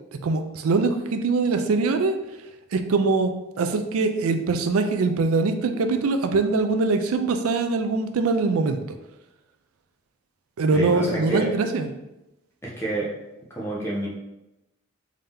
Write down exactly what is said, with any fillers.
Es como, lo único objetivo de la serie ahora es como hacer que el personaje, el protagonista del capítulo aprenda alguna lección basada en algún tema en el momento. Pero sí, no, no, no es gracia. Es que como que mi,